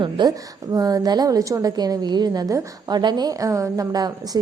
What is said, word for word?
ഉണ്ട്. നില വിളിച്ചുകൊണ്ടൊക്കെയാണ് വീഴുന്നത്. ഉടനെ നമ്മുടെ